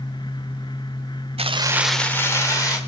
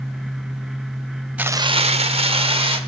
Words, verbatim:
(no speech)